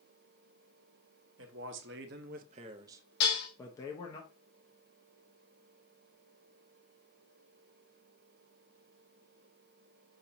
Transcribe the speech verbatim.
It was laden with pears, but they were not...